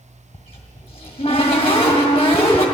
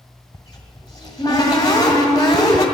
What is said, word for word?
Mana